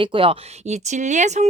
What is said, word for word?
있고요. 이 진리의 성